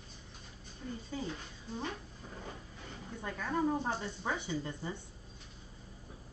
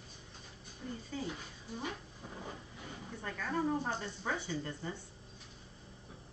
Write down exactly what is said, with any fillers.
What do you think? Huh? He's like, I don't know about this brushing business.